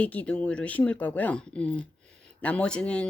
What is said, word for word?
기둥으로 심을 거고요. 음, 나머지는